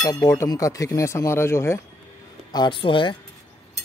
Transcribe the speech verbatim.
इसका बॉटम का थिकनेस हमारा जो है आठ सौ है।